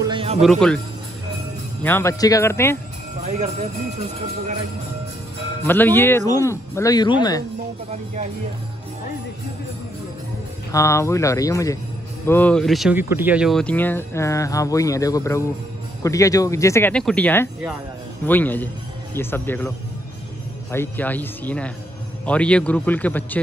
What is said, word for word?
गुरुकुल। यहाँ बच्चे क्या करते हैं? पढ़ाई करते हैं अपनी, संस्कृत वगैरह की। मतलब ये रूम, मतलब ये रूम है, पता नहीं क्या है। हाँ वही लग रही है मुझे, वो ऋषियों की कुटिया जो होती हैं। हाँ वही है, देखो प्रभु कुटिया जो जैसे कहते हैं कुटिया है, वही है जी। ये सब देख लो भाई, क्या ही सीन है। और ये गुरुकुल के बच्चे